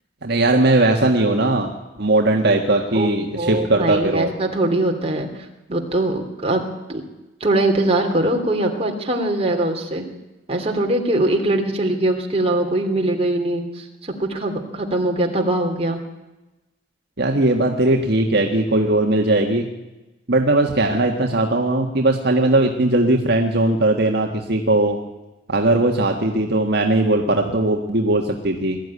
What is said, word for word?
अरे यार मैं वैसा नहीं हूँ ना, मॉडर्न टाइप का कि ओहो शिफ्ट करता भाई, फिरो। ऐसा थोड़ी होता है। वो तो आप थोड़ा इंतजार करो, कोई आपको अच्छा मिल जाएगा उससे। ऐसा थोड़ी है कि वो एक लड़की चली गई, अब उसके अलावा कोई मिलेगा ही नहीं, सब कुछ खब- खत्म हो गया, तबाह हो गया। यार ये बात तेरी ठीक है कि कोई और मिल जाएगी, बट मैं बस कहना इतना चाहता हूँ कि बस खाली मतलब इतनी जल्दी फ्रेंड जोन कर देना किसी को। अगर वो चाहती थी तो मैं नहीं बोल पा रहा तो वो भी बोल सकती थी।